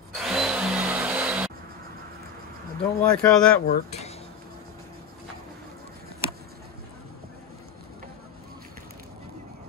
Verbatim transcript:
I don't like how that worked.